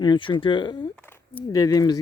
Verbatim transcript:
Çünkü dediğimiz